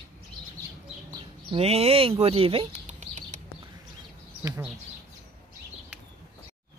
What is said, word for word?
Vem, guri, vem.